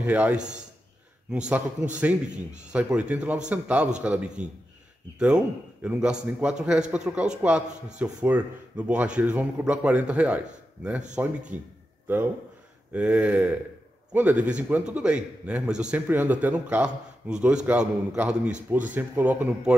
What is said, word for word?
reais num saco com cem biquinhos. Sai por oitenta e nove centavos cada biquinho. Então, eu não gasto nem quatro reais para trocar os quatro. Se eu for no borracheiro, eles vão me cobrar quarenta reais, né? Só em biquinho. Então, é... quando é de vez em quando, tudo bem, né? Mas eu sempre ando até no carro, nos dois carros, no, no carro da minha esposa, eu sempre coloco no porta